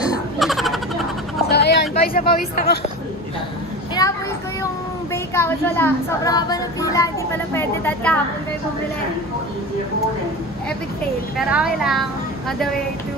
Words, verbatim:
So, ayan. Pawis na pawis ako. Pinapoy ko yung bake out. Wala. Sobrang haba ng pila. Hindi pala pwede. Dahil kahapon kayo bumili. Epic fail. Pero okay lang. On the way to